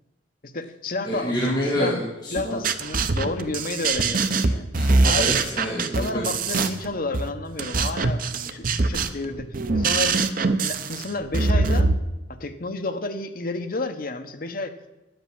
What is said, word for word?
İşte silah da yürümeyi de öğreniyorsun. Silah da doğru, yürümeyi de öğreniyorsun. Muhtemelen bak bunları niye çalıyorlar ben anlamıyorum. Hala şu şu devirde. İnsanlar, insanlar beş ayda teknolojide o kadar iyi ileri gidiyorlar ki yani. Mesela beş ay